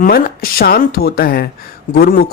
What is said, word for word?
मन शांत होता है। गुरुमुख